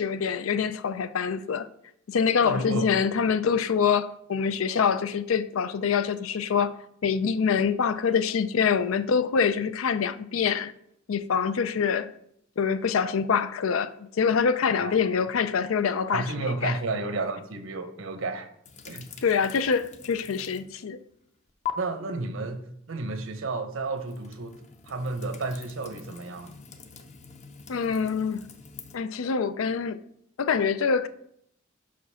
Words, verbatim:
有点有点草台班子。而且那个老师之哦。前他们都说，我们学校就是对老师的要求就是说，每一门挂科的试卷我们都会就是看两遍，以防就是就是不小心挂科。结果他说看两遍也没有看出来，他有两道大题还是没有看出来有两道题没有没有改。对啊，就是就是很神奇。那那你们那你们学校在澳洲读书，他们的办事效率怎么样？嗯，哎，其实我跟我感觉这个